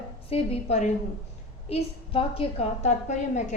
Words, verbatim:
से भी परे हूँ। इस वाक्य का तात्पर्य मैं